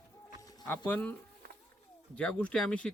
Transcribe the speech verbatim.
आपण ज्या गोष्टी आम्ही शिक